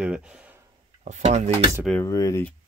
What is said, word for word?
I find these to be a really